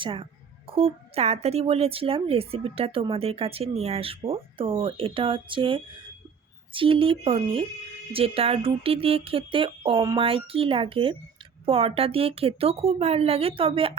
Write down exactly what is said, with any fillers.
আচ্ছা, খুব তাড়াতাড়ি বলেছিলাম রেসিপিটা তোমাদের কাছে নিয়ে আসব। তো এটা হচ্ছে চিলি পনির, যেটা রুটি দিয়ে খেতে অমায়িক লাগে, পরোটা দিয়ে খেতেও খুব ভালো লাগে। তবে